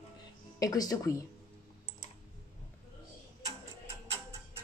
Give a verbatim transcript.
E questo qui.